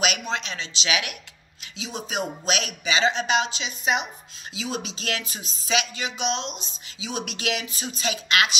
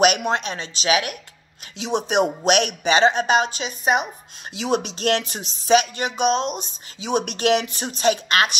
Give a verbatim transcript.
way more energetic. You will feel way better about yourself. You will begin to set your goals. You will begin to take action